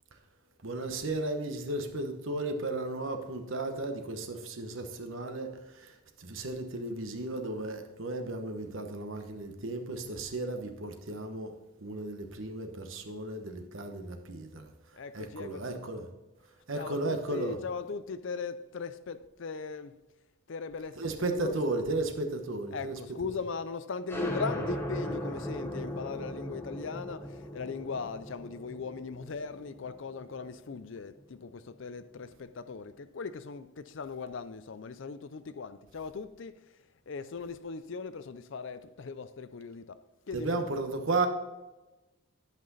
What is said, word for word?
Buonasera amici telespettatori per la nuova puntata di questa sensazionale serie televisiva dove noi abbiamo inventato la macchina del tempo e stasera vi portiamo una delle prime persone dell'età della pietra. Eccoci, eccolo, eccoci. eccolo, eccolo, ciao, eccolo. Ciao a tutti tele, telespettatori, telespettatori. Ecco, scusa, ma nonostante il mio grande impegno, come senti, a imparare la lingua italiana e la lingua, diciamo, di voi uomini moderni, qualcosa ancora mi sfugge, tipo questo telespettatori, che quelli che, son, che ci stanno guardando, insomma, li saluto tutti quanti. Ciao a tutti e sono a disposizione per soddisfare tutte le vostre curiosità. Che ti abbiamo portato qua